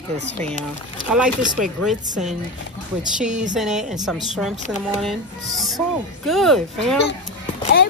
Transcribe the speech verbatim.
This fam. I like this with grits and with cheese in it and some shrimps in the morning. So good, fam.